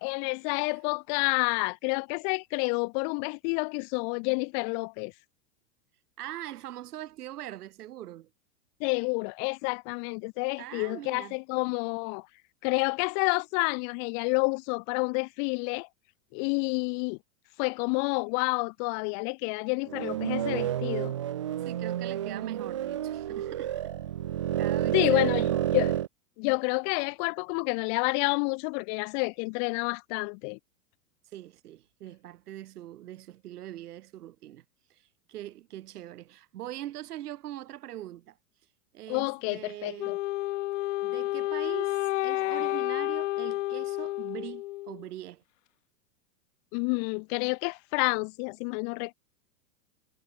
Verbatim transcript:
En esa época creo que se creó por un vestido que usó Jennifer López. Ah, el famoso vestido verde, seguro. Seguro, exactamente, ese Ah, vestido que mira. hace como, creo que hace dos años ella lo usó para un desfile y fue como, wow, todavía le queda a Jennifer López ese vestido. Sí, creo que le queda mejor, de hecho. Cada vez Sí, se ve bueno, mejor. yo, yo creo que a ella el cuerpo como que no le ha variado mucho porque ella se ve que entrena bastante. Sí, sí, es parte de su, de su estilo de vida, de su rutina. Qué, qué chévere. Voy entonces yo con otra pregunta. Ok, perfecto. Este, ¿de qué país es originario el queso brie o brie? Mm, creo que es Francia, si mal no recuerdo.